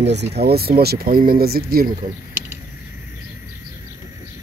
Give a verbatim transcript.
بندازید، حواستون باشه پایین بندازید گیر میکنه.